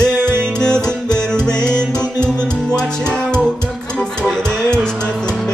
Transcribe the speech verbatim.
There ain't nothing better, Randy Newman, watch out, I'm coming for you, there's nothing better.